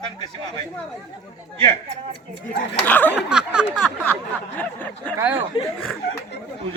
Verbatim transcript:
कशी मारायची ये काय हो